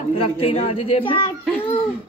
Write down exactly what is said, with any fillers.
रखे ना आज जेब में।